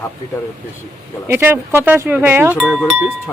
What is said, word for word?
Half লিটারের বেশি। এটা কত আসবে ভাইয়া? তিনশো টাকা করে পিস।